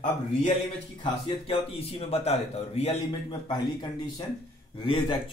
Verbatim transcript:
अब real image की खासियत क्या होती है इसी में बता देता हूं। रियल इमेज में पहली कंडीशन रेज एक्चुअल